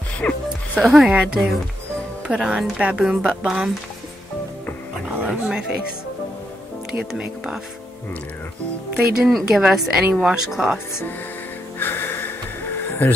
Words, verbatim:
So I had to put on Baboon Butt Balm all over my face to get the makeup off. Yeah. They didn't give us any washcloths.